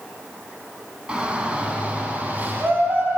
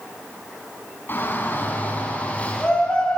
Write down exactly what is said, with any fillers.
(no speech)